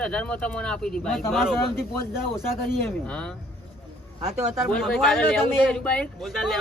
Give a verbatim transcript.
હજાર માં તમને આપી દી બાઈક તમારા સલામથી પહોંચ જાવ ઓછા કરીએ અમે હા હા તો અત્યારે બોલતા લે